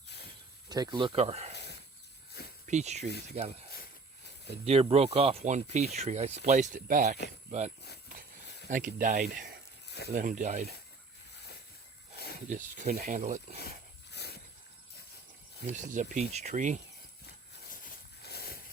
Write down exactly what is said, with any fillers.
Take a look at our peach trees. I got a, the deer broke off one peach tree. I spliced it back, but I think it died. The limb died. I just couldn't handle it. This is a peach tree.